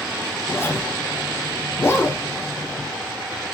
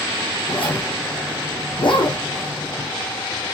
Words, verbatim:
(no speech)